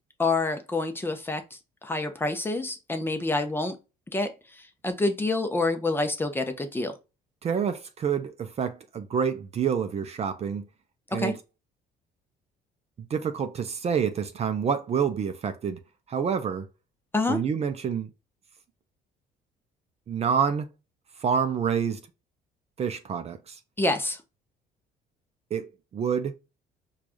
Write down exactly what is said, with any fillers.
are going to affect higher prices, and maybe I won't get a good deal, or will I still get a good deal? Tariffs could affect a great deal of your shopping, and Okay. it's difficult to say at this time what will be affected. However, Uh-huh. when you mention non-farm raised fish products, Yes. it would